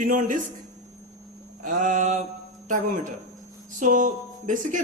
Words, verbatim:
pin on disc uh, tachometer. So basically